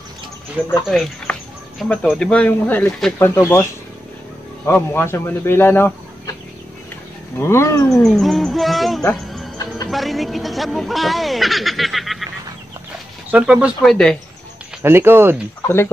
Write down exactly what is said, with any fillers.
Maganda to eh. Saan ba to? Di ba yung sa electric pan to, boss? Oh, mukha sa manibela, no? Mmm. Maganda. Barinig kita sa mukha eh. Saan pa, boss, pwede? Sa likod. Sa likod.